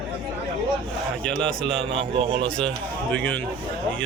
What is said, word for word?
Akalar, sizlarni Xudo xolasa bugun